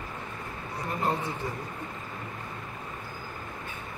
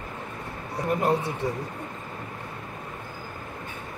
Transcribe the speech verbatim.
నవ్వుతుంటారు.